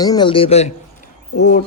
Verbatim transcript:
ਨਹੀਂ ਮਿਲਦੇ ਪਏ ਉਹ